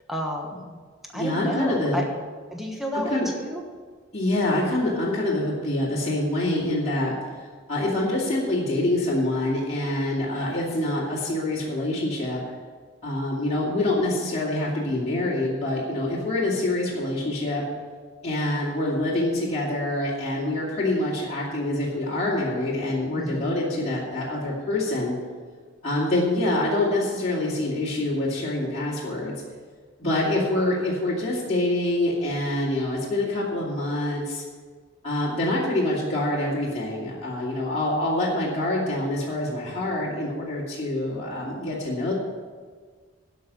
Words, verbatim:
Um, I Yeah, don't I'm kinda know. I the do you feel I'm that way kinda too? yeah, I kinda I'm kinda the the, uh, the same way in that, uh, if I'm just simply dating someone and, uh, it's not a serious relationship, um, you know, we don't necessarily have to be married, but, you know, if we're in a serious relationship and we're living together and we are pretty much acting as if we are married and we're Mhm. devoted to that that other person, um, then yeah, I don't necessarily see an issue with sharing passwords. But if we're if we're just dating and, you know, it's been a couple of months, um, then I pretty much guard everything. Uh, you know, I'll I'll let my guard down as far as my heart in order to, um, get to know